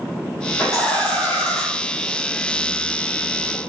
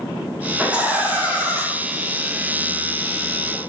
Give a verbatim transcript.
(no speech)